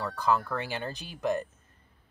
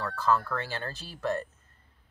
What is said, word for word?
or conquering energy, but